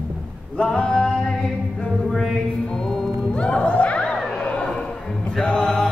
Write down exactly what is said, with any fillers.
Like the grateful